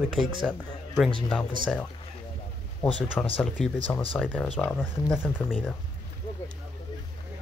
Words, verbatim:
the cake set, brings them down for sale. Also trying to sell a few bits on the side there as well. Nothing, nothing for me though.